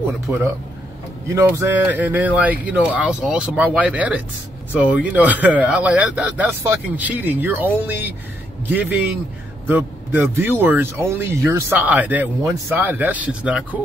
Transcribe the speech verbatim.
want to put up. You know what I'm saying? And then, like, you know, also, also my wife edits. So, you know, I like that, that. That's fucking cheating. You're only giving the the viewers only your side, that one side. That shit's not cool.